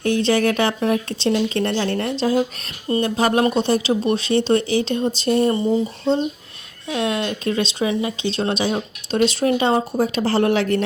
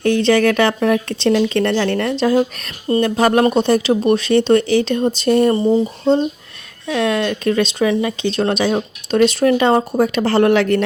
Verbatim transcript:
এই জায়গাটা আপনারা চেনেন কিনা জানি না। যাই হোক ভাবলাম কোথাও একটু বসি। তো এইটা হচ্ছে মুঘল কি রেস্টুরেন্ট না কি জন্য, যাই হোক তো রেস্টুরেন্টটা আমার খুব একটা ভালো লাগে না।